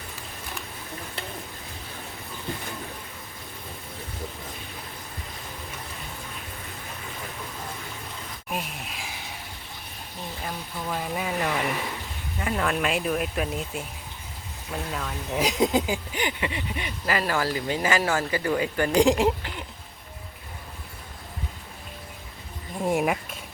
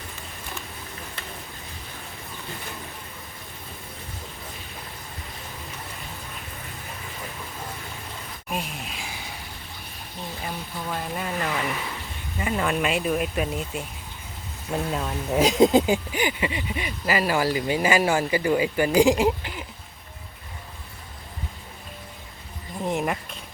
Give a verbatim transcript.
นี่นี่อัมพวาหน้านอนหน้านอนไหมดูไอ้ตัวนี้สิมันนอนเลยหน้านอนหรือไม่น่านอนก็ดูไอ้ตัวนี้นี่นัก